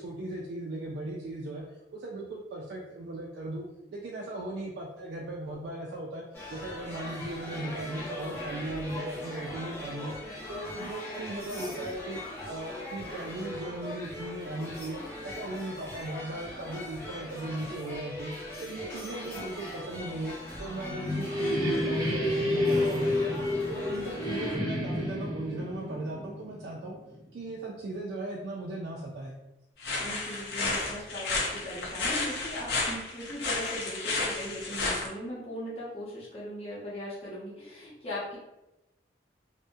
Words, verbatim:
छोटी सी चीज़ लेके बड़ी चीज़ जो है उसे बिल्कुल परफेक्ट मतलब कर दूँ, लेकिन ऐसा हो नहीं पाता है। घर में बहुत बार ऐसा होता है, जैसे अगर मान लीजिए कोई गेस्ट और फैमिली में है, तो रोटी बना लो, तो वो मुझे होता है कि अ, इतनी कैलोरीज़ जो है मुझे इतनी आनी चाहिए, ऐसा हो नहीं पाता। बहुत बार कभी ऊपर कभी नीचे हो जाती है, तो ये चीज़ें मुझे बिल्कुल पसंद नहीं है। तो मैं तो इन सब चीज़ों से मैं काफ़ी ज़्यादा उलझनों में पड़ जाता हूँ, तो मैं चाहता हूँ कि ये सब चीज़ें जो है इतना मुझे ना सताएँ। जी, जी, मैं समझ पाई आपकी परेशानी। देखिए, आप मुझे थोड़ा-सा बेफिक्र रहिए इन चीज़ों में, मैं पूर्णतः कोशिश करूँगी और प्रयास करूँगी कि आपकी